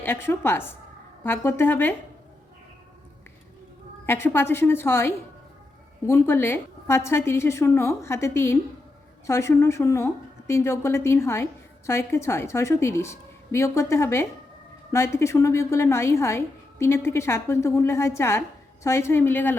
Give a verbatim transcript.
একশো পাঁচ ভাগ করতে হবে একশো পাঁচের সঙ্গে ছয় গুণ করলে পাঁচ ছয় তিরিশের শূন্য হাতে তিন ছয় শূন্য শূন্য তিন যোগ করলে তিন হয় ছয় একে ছয় ছয়শো তিরিশ বিয়োগ করতে হবে নয় থেকে শূন্য বিয়োগ করলে নয়ই হয় তিনের থেকে সাত পর্যন্ত গুনলে হয় চার ছয় ছয় মিলে গেল